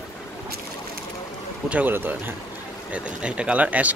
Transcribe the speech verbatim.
উঠা করে ধরেন, হ্যাঁ এই দেখেন একটা কালার অ্যাশ